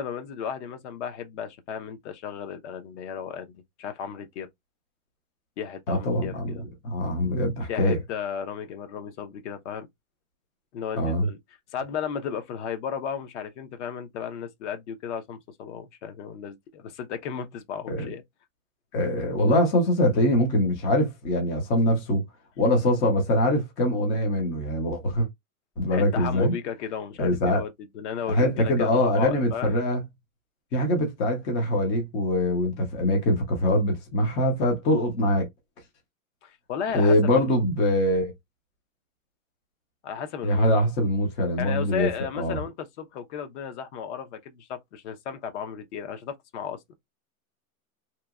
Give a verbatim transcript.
لما بنزل لوحدي مثلا بقى احب أش- فاهم انت اشغل الاغاني اللي هي روقان دي، مش عارف، عمرو دياب، فيها حته اه عمرو طبعا دياب كده، عمرو اه عمرو دياب ده فيها حكايه. حته رامي جمال، رامي صبري كده، فاهم، نودي اه الدنيا. ساعات بقى لما تبقى في الهايبره بقى ومش عارف إيه، انت فاهم انت بقى الناس اللي قدي وكده، عصام صاصا بقى ومش عارف ايه والناس دي، بس انت اكيد ما بتسمعهمش يعني. آه، والله عصام صاصا هتلاقيني ممكن مش عارف يعني عصام نفسه ولا صاصا، بس انا عارف كام اغنيه منه يعني واخد بالك حته حمو ازاي. بيكا كده ومش آه، عارف ايه، ساعات ودي الدنيا انا حته والرجاله كده كده مع اه اغاني بعض، فاهم. متفرقه، في حاجات بتتعاد كده حواليك و... وانت في اماكن في كافيهات بتسمعها فبتلقط معاك. والله على آه، حسب برضو ال... ب... على حسب هي المود. على حسب المود فعلا، يعني المود لو سي... بيفرق مثلا لو اه. انت الصبح وكده والدنيا زحمه وقرف، اكيد مش هتعرف، مش هتستمتع بعمرو دياب، مش هتعرف تسمعه اصلا.